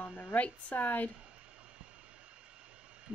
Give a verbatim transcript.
on the right side.